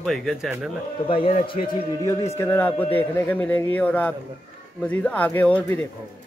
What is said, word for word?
भाई का चैनल है। तो भाई यार अच्छी अच्छी वीडियो भी इसके अंदर आपको देखने को मिलेंगी और आप मजीद आगे और भी देखोगे।